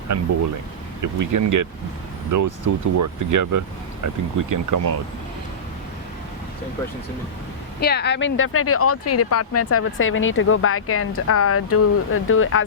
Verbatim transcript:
and bowling. If we can get those two to work together, I think we can come out. Same question, Cindy. Yeah, I mean, definitely all three departments, I would say we need to go back and uh, do do as